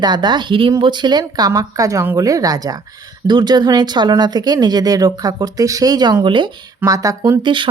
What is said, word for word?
দাদা হিড়িম্ব ছিলেন কামাক্কা জঙ্গলের রাজা। দুর্যোধনের ছলনা থেকে নিজেদের রক্ষা করতে সেই জঙ্গলে মাতা কুন্তির